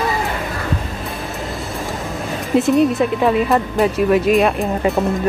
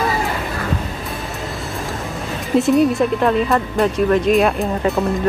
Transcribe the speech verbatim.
Di sini bisa kita lihat baju-baju ya yang recommended